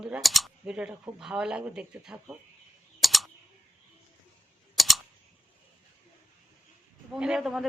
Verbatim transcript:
বন্ধুরা ভিডিওটা খুব ভালো লাগবে, দেখতে থাকো। বন্ধুরা তোমাদের